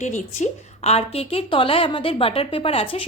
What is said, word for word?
দিচ্ছি। আর কেকের তলায় আমাদের বাটার পেপার আছে,